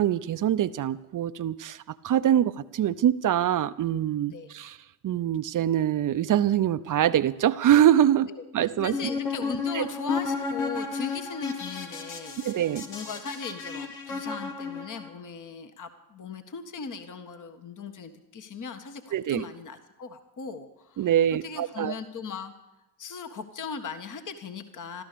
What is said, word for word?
이 개선되지 않고 좀 악화되는 것 같으면 진짜 음 네. 음 이제는 의사 선생님을 봐야 되겠죠? 네. 사실 말씀하신 이렇게 운동을 좋아하시고 즐기시는 분인데 네네. 뭔가 사실 인제 뭐 부상 때문에 몸에 아 몸의 통증이나 이런 거를 운동 중에 느끼시면 사실 겁도 네네. 많이 나실 것 같고 네. 어떻게 맞아요. 보면 또 막 스스로 걱정을 많이 하게 되니까